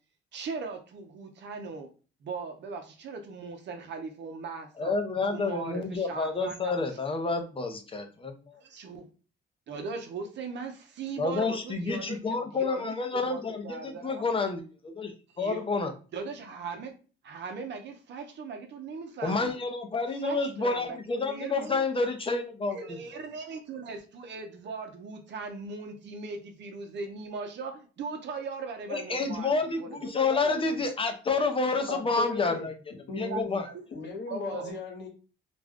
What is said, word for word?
چرا تو هوتن و با ببخشید چرا تو محسن خلیفه و مهسا تو معارف شهروند سرت همه بعد بازی کرد داداش حسین من سی بار داداش دیگه چیکار کنم همه دارم تارگتت میکنن دیگه داداش کار کنم داداش همه همه مگه فکت و مگه تو نمیفهمی من یه نفری نمیست بلند شدم میگفتن این داری چین کامل پلیر نمیتونست تو ادوارد هوتن مونتی مهدی فیروزه نیماشا دو تا یار برای من ادواردی گوساله رو دیدی عطار و وارث رو با هم گردن گرفت یک و پنج ببین بازیار نی